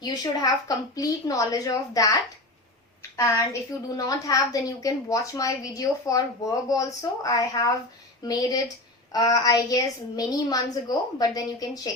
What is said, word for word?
you should have complete knowledge of that. And if you do not have, then you can watch my video for verb also. I have made it uh, I guess many months ago, but then you can check